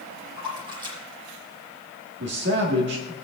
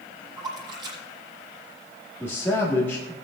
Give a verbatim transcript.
The savage